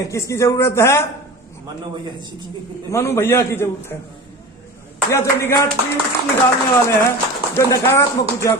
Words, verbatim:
किसकी जरूरत है? मनु भैया की। मनु भैया की जरूरत है। या जो निगाह निकालने वाले हैं, जो नकारात्मक ऊर्जा